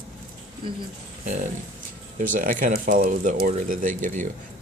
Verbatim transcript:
Mm-hmm. And there's a, I kind of follow the order that they give you.